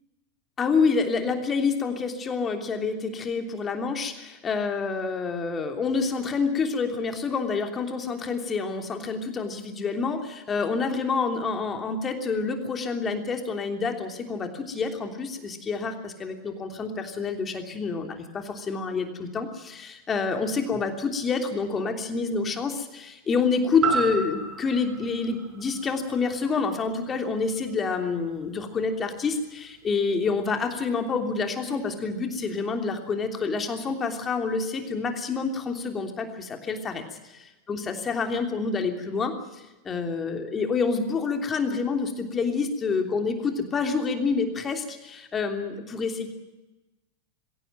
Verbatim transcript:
Ah oui, oui, la la la playlist en question, heu, qui avait été créée pour la manche, heu, on ne s'entraîne que sur les premières secondes. D'ailleurs, quand on s'entraîne, c'est on s'entraîne toutes individuellement. Heu, on a vraiment en en en tête, heu, le prochain blind test. On a une date, on sait qu'on va toutes y être en plus, ce qui est rare parce qu'avec nos contraintes personnelles de chacune, on n'arrive pas forcément à y être tout le temps. Heu, on sait qu'on va toutes y être, donc on maximise nos chances et on écoute, heu, que les les les dix quinze premières secondes. Enfin, en tout cas, on essaie de la, mmh, de reconnaître l'artiste et et on va absolument pas au bout de la chanson parce que le but, c'est vraiment de la reconnaître. La chanson passera, on le sait, que maximum trente secondes, pas plus. Après, elle s'arrête. Donc ça sert à rien pour nous d'aller plus loin. Heu et et on se bourre le crâne vraiment de cette playlist, heu, qu'on écoute pas jour et nuit, mais presque, hem, pour essayer